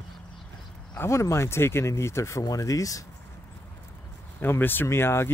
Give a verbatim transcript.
I wouldn't mind taking an ether for one of these. You know, Mister Miyagi.